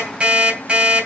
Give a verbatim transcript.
(no speech)